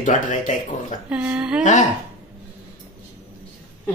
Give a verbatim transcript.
ದೊಡ್ಡದೈತೆ ಕೂರ್ದ. ಹಾ